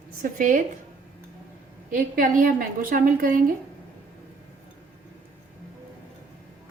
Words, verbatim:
सफ़ेद एक प्याली हम मैंगो शामिल करेंगे।